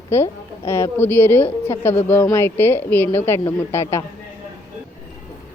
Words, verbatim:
പുതിയൊരു ചക്ക വിഭവമായിട്ട് വീണ്ടും കണ്ടുമുട്ടാട്ടോ.